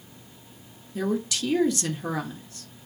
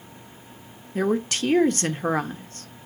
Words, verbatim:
There were tears in her eyes.